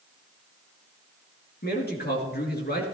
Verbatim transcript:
Melody Kao drew his right